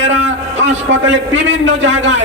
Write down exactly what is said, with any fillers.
হাসপাতালে বিভিন্ন জায়গায়